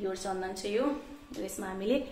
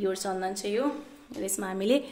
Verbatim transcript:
yours अन्दान चाहिँ यो यसमा हामीले